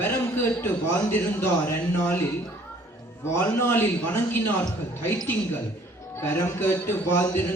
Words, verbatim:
வரம் கேட்டு வாழ்ந்திருந்தார் அந்நாளில் வாழ்நாளில் வணங்கினார்கள் தைத்திங்கள். வரம் கேட்டு வாழ்ந்திருந்த